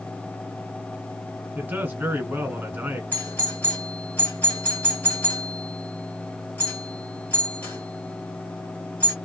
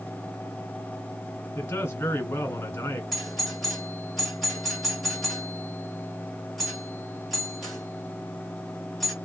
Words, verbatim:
It does very well on a dike.